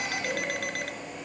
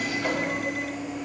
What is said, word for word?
(no speech)